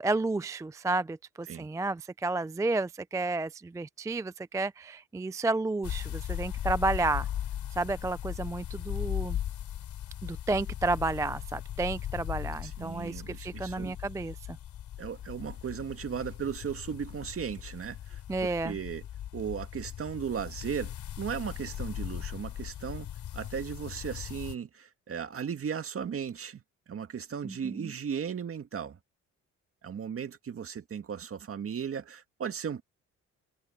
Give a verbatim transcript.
é luxo, sabe, tipo Sim. assim, ah, você quer lazer, você quer se divertir, você quer isso é luxo, você tem que trabalhar, sabe aquela coisa muito do do tem que trabalhar, sabe, tem que trabalhar, então é isso Sim, que isso fica na minha isso cabeça. é u é uma coisa motivada pelo seu subconsciente, né, É. porque o a questão do lazer não é uma questão de luxo, é uma questão até de você, assim, eh, aliviar sua mente, é uma questão de Uhum. higiene mental. É um momento que você tem com a sua família, pode ser um